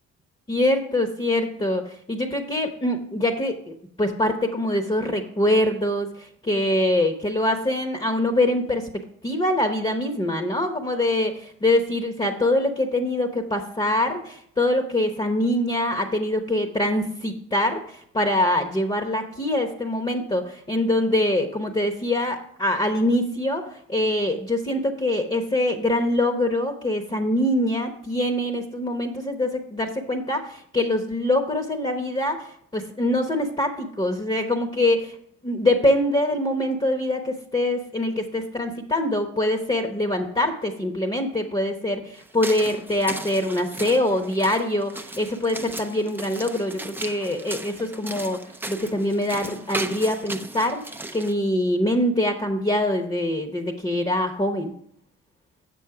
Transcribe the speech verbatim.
Cierto, cierto. Y yo creo que mm, ya que pues parte como de esos recuerdos que, que lo hacen a uno ver en perspectiva la vida misma, ¿no? Como de, de decir, o sea, todo lo que he tenido que pasar, todo lo que esa niña ha tenido que transitar para llevarla aquí a este momento, en donde, como te decía a- al inicio, eh, yo siento que ese gran logro que esa niña tiene en estos momentos es darse, darse cuenta que los logros en la vida pues no son estáticos, o sea, como que depende del momento de vida que estés, en el que estés transitando. Puede ser levantarte simplemente, puede ser poderte hacer un aseo diario, eso puede ser también un gran logro. Yo creo que eh, eso es como lo que también me da alegría pensar que mi mente ha cambiado desde, desde que era joven.